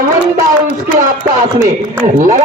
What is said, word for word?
उसके आप पास में लगा